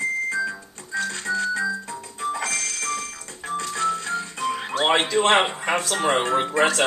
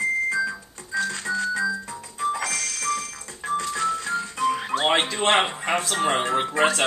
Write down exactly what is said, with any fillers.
Well, I do have, have some regrets